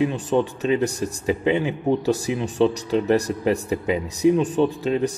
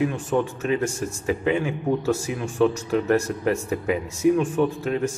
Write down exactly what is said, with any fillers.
Sinus od trideset stepeni puta sinus od četrdeset pet stepeni. Sinus od trideset